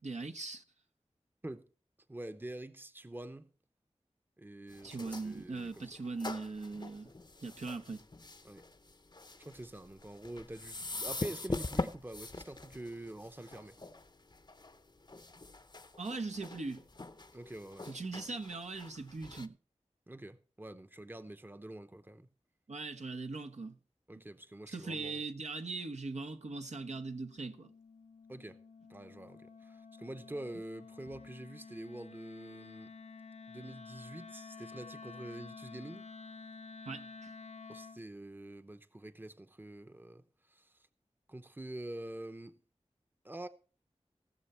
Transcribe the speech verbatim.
D R X? Ouais, D R X, T un. Et... T un, euh, pas T un, il n'y a plus rien après. Ouais. Je crois que c'est ça, donc en gros, t'as dû... Après, est-ce qu'il y a des publics ou pas? Ou est-ce que c'est un truc euh, en salle fermée? En vrai, je sais plus. Ok, ouais, ouais. Tu me dis ça, mais en vrai, je sais plus du tout. Ok, ouais, donc tu regardes, mais tu regardes de loin, quoi, quand même. Ouais, je regardais de loin, quoi. Ok, parce que moi, je Sauf suis vraiment... les derniers où j'ai vraiment commencé à regarder de près, quoi. Ok, ouais, je vois, ok. Parce que moi, dis-toi, euh, le premier World que j'ai vu, c'était les Worlds de deux mille dix-huit. C'était Fnatic contre Invictus Gaming. Ouais. C'était, euh, bah, du coup, Reckless contre... Euh, contre... Euh... Ah